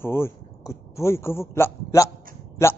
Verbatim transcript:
boy, good boy, go. La, la, la.